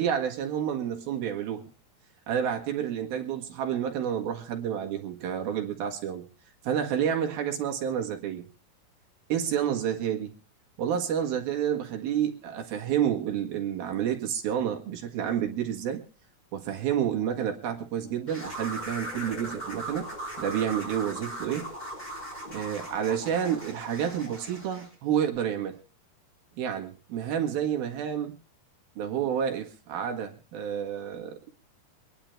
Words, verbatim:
علشان هم من نفسهم بيعملوها. انا بعتبر الانتاج دول صحاب المكنه، انا بروح اخدم عليهم كراجل بتاع صيانه، فانا اخليه يعمل حاجه اسمها صيانه ذاتيه. ايه الصيانه الذاتيه دي؟ والله الصيانه الذاتيه دي انا بخليه افهمه عمليه الصيانه بشكل عام بتدير ازاي، وافهمه المكنه بتاعته كويس جدا، اخليه فاهم كل جزء في المكنه ده بيعمل ايه ووظيفته ايه، آه علشان الحاجات البسيطه هو يقدر يعملها. يعني مهام زي مهام لو هو واقف على آه